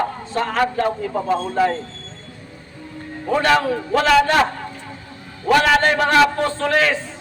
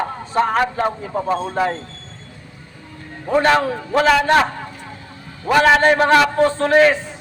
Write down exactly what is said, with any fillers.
sa adlaw ipapahulay. Unang wala na. Wala na yung mga apostoles.